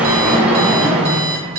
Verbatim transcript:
(no speech)